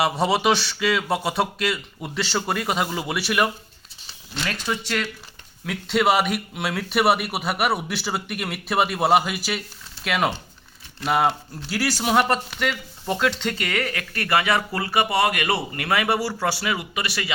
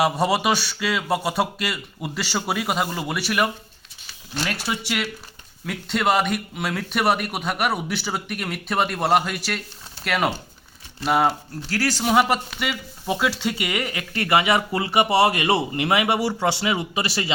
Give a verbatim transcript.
ভবতোষকে বা কথককে উদ্দেশ্য করেই কথাগুলো বলেছিল। নেক্সট হচ্ছে মিথ্যেবাদী। মিথ্যেবাদী কোথাকার উদ্দিষ্ট ব্যক্তিকে মিথ্যেবাদী বলা হয়েছে কেন? না, গিরিশ মহাপাত্রের পকেট থেকে একটি গাঁজার কলকা পাওয়া গেল। নিমাইবাবুর প্রশ্নের উত্তরে সেই